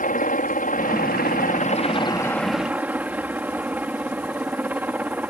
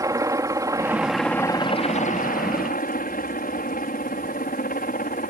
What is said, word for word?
(no speech)